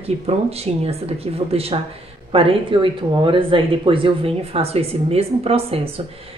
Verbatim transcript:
Aqui prontinha, essa daqui vou deixar quarenta e oito horas, aí depois eu venho e faço esse mesmo processo.